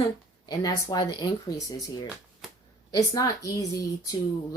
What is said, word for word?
And that's why the increase is here. It's not easy to